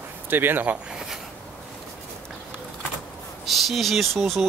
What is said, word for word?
这边的话，稀稀疏疏